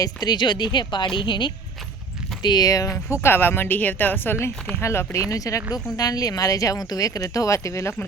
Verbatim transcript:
ત્રીજો દી હે પાડી હીણી તે ફૂંકાવા માંડી હે તો અસલ નહીં તે હાલો આપણે એનું જરાક ડોકું તાણ લઈએ. મારે જવું તું વેકરે ધોવાતી વે લખમણ